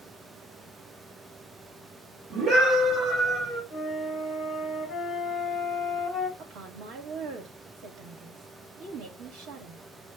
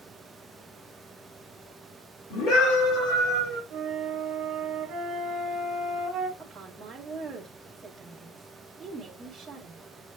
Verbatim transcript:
Upon my word, said Dumbkins, you make me shudder.